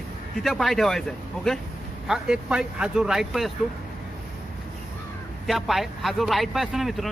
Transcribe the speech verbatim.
तिथे पाय ठेवायचा आहे. ओके, हा एक पाय, हा जो राईट पाय असतो त्या पाय, हा जो राईट पाय असतो ना मित्रांनो,